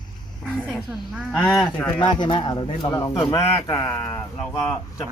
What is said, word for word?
เสียงส่วนมากอ่าเสียงส่วนมากใช่ไหมอ่าเราได้ลองลองส่วนมากอ่ะเราก็จะ